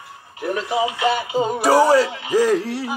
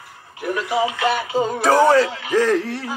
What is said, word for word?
Till it comes back around. Do it! Yeah.